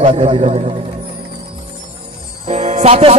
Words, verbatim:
સાથે